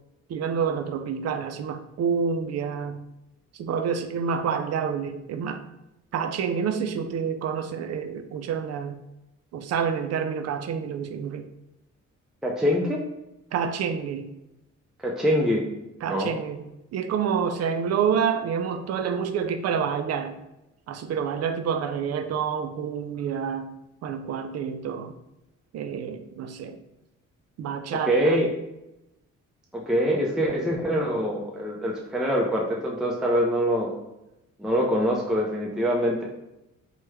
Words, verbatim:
tirando a lo tropical, así más cumbia, se podría decir que es más bailable, es más cachengue. No sé si ustedes conocen, eh, escucharon la, o saben el término cachengue, lo que significa. ¿Cachengue? Cachengue. Cachengue. Cachengue. No. Y es como se engloba, digamos, toda la música que es para bailar. Así, pero bailar tipo de reggaetón, cumbia, bueno, cuarteto, eh, no sé, bachata. Ok. Ok, es que ese género, el, el subgénero del cuarteto, entonces tal vez no lo, no lo conozco definitivamente.